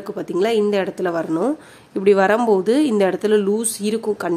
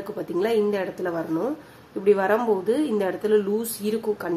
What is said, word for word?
பாத்தீங்களா இந்த இடத்துல வரணும். இப்படி வரும்போது இந்த இடத்துல லூஸ் இருக்கும்.